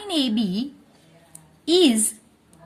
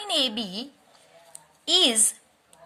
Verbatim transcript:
A B is